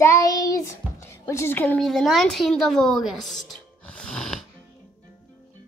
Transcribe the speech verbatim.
days, which is going to be the nineteenth of August.